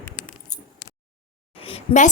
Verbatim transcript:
ব্যাস